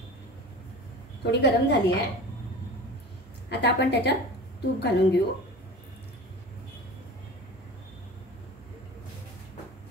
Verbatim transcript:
थोडी गरम झाली आहे। आता आपण त्याच्यात तूप घालून घेऊ।